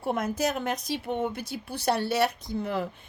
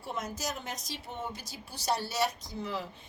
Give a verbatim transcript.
commentaires. Merci pour vos petits pouces en l'air qui me,